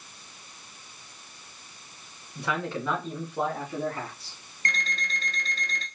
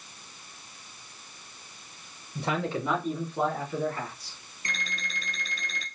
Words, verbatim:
In time they could not even fly after their hats.